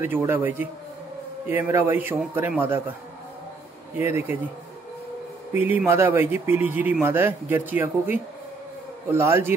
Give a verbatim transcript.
जोड़ है भाई जी। ये मेरा भाई शौक करे मादा का, ये देखे जी पीली मादा भाई जी, पीली जीरी मादा है, जर्ची आंखों की और लाल जीरी